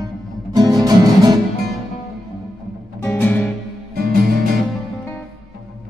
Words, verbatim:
(no speech)